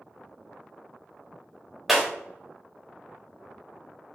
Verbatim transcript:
(no speech)